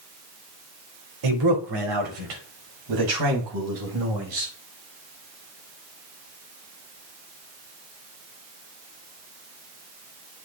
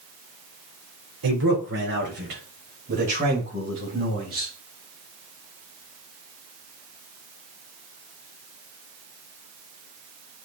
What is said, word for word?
A brook ran out of it, with a tranquil little noise.